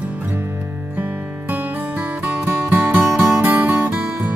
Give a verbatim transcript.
(no speech)